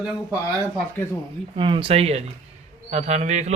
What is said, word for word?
ਉਹਦੇ ਨੂੰ ਫਾੜ ਫਸ ਕੇ ਸੂਗੀ। ਹੂੰ ਸਹੀ ਹੈ ਜੀ। ਆ ਥਣ ਵੇਖ ਲਓ।